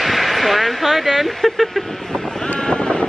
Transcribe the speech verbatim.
Trời ơi, hơi đến.